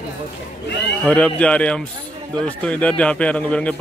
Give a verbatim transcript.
और अब जा रहे हैं हम दोस्तों इधर जहाँ पे रंग बिरंगे